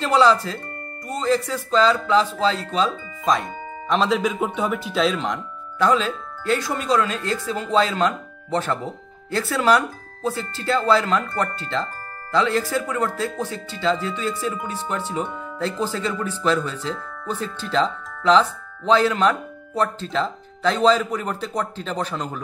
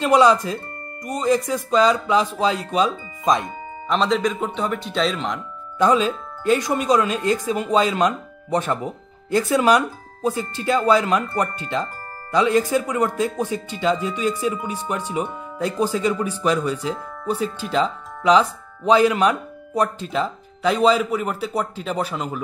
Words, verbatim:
বলা আছে two x square plus Y equal five, আমাদের বের করতে হবে থিটা এর মান। তাহলে এই সমীকরণে এক্স এবং ওয়াই এর মান বসাবো। এক্স এর মান কোসেক থিটা, ওয়াই এর মান কট থিটা। তাহলে এক্স এর পরিবর্তে কোসেক থিটা, যেহেতু এক্স এর উপর স্কোয়ার ছিল তাই কোসেকের উপর স্কোয়ার হয়েছে, কোসেক থিটা প্লাস ওয়াই এর মান কট থিটা, তাই ওয়াই এর পরিবর্তে কট থিটা বসানো হলো।